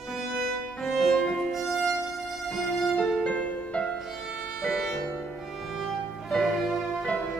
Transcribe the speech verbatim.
(no speech)